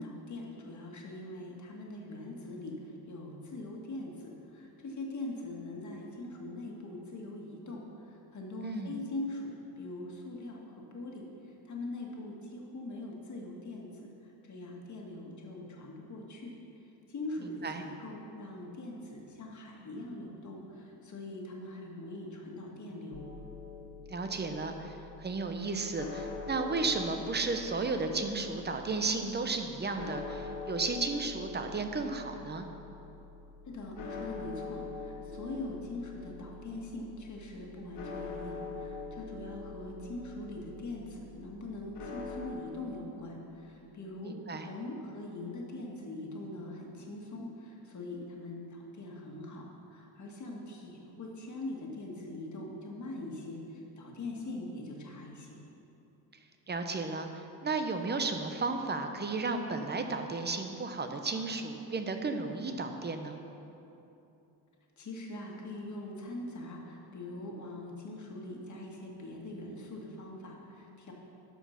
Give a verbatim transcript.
导电主要是因为它们的原子里有自由电子，这些电子能在金属内部自由移动。很多非金属，比如塑料和玻璃，它们内部几乎没有自由电子，这样电流就传不过去。金属的结明白。构让电子像海一样流动，所以它们很容易传导电流。了解了，很有意思。那为什么不是所有的金属导电性都是一样的？有些金属导电更好呢？是的，你说的没错，所有金属的导电性确实不完全一样，这主要和金属里的电子能不能轻松移动有关。比如明白。铜和银的电子移动得很轻松，所以它们导电很好。而像铁或铅里的电子移动就慢一些，导电性也就差一些。了解了。那有没有什么方法可以让本来导电性不好的金属变得更容易导电呢？其实啊，可以用掺杂，比如往金属里加一些别的元素的方法，调